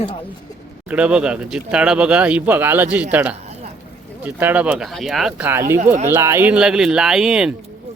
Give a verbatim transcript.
इकडे बघा जिताडा बघा, ही बघ आलाची जिताडा जिताडा बघा, या खाली बघ लाईन लागली लाईन.